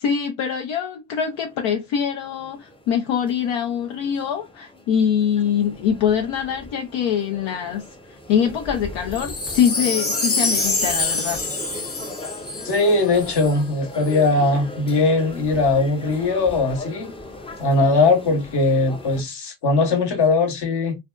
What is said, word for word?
Sí, pero yo creo que prefiero mejor ir a un río y, y poder nadar, ya que en las en épocas de calor sí se, sí se amerita, la verdad. Sí, de hecho, estaría bien ir a un río o así a nadar porque pues cuando hace mucho calor sí.